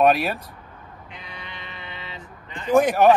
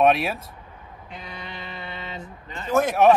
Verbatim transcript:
Audience. And... Uh, Wait. Oh.